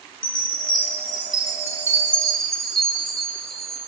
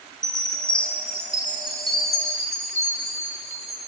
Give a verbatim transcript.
(no speech)